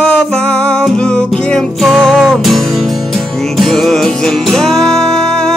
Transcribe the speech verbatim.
love I'm looking for, 'cause the love